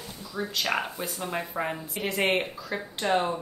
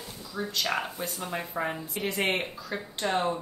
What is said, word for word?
group chat with some of my friends. It is a crypto